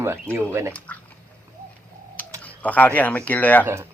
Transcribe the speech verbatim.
mà nhiều cái này cóข้าวเที่ยงไม่กินเลยอ่ะ